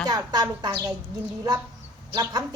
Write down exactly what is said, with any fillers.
เจ้าตาลูกตาไงยินดีรับรับคำ